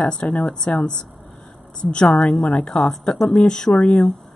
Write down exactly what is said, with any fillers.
I know it sounds it's jarring when I cough, but let me assure you,